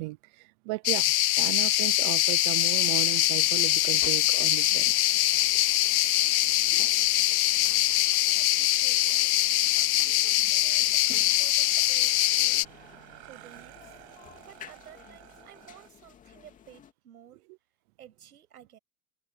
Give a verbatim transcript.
But yeah, Tana Prince offers a more modern psychological take on the trend. To the next, but other times I want something a bit more edgy, I guess.